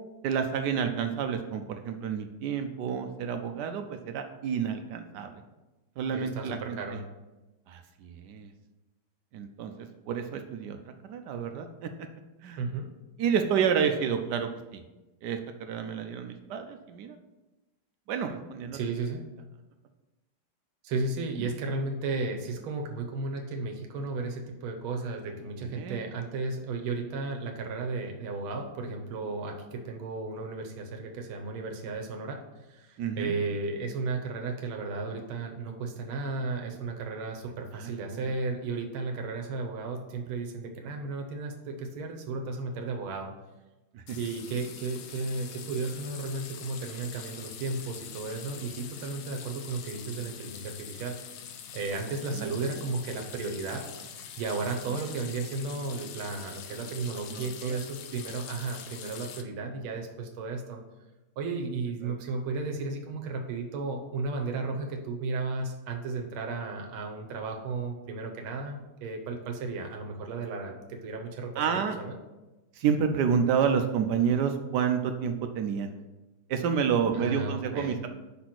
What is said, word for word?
Se las haga inalcanzables, como por ejemplo, en mi tiempo, ser abogado, pues era inalcanzable. Y está Solamente la gente supercaro. así es. Entonces, por eso estudié otra carrera, ¿verdad? Ujú. Y le estoy agradecido, claro que sí. Esta carrera me la dieron mis padres y mira, bueno, respondiendo a tu Sí, sí, sí. pregunta. Sí, sí, sí, y es que realmente sí es como que muy común aquí en México, ¿no?, ver ese tipo de cosas, de que mucha Así es. gente antes y ahorita la carrera de de abogado, por ejemplo, aquí que tengo una universidad cerca que se llama Universidad de Sonora, Ujú. eh, es una carrera que la verdad ahorita no cuesta nada, es una carrera Ah, superfácil de ya. hacer, y ahorita la carrera esa de abogados siempre dicen de que: "No, hombre, no tienes de qué estudiar, de seguro te vas a meter de abogado". Y qué qué qué qué curioso, ¿no?, realmente cómo terminan cambiando los tiempos y todo eso. Y sí, totalmente de acuerdo con lo que dices de la inteligencia artificial. Eh, antes la salud era como que la prioridad, y ahora todo lo que vendría siendo la lo que es la tecnología y todo Tecnología. eso es primero ajá, primero la prioridad y ya después todo esto. Oye, y y si me si me pudieras decir así como que rapidito una bandera roja que tú mirabas antes de entrar a a un trabajo, primero que nada, ¿qué cuál cuál sería? A lo mejor la de la que tuviera mucha rotación de Ah, personas. siempre preguntaba a los compañeros cuánto tiempo tenían. Eso me lo me dio Ah, consejo mis okey.